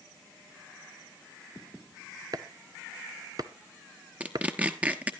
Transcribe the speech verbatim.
(no speech)